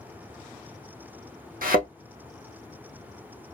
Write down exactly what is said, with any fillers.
(no speech)